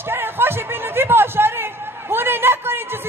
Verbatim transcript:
خۆشی بینندی باشاری هونەی نەکۆری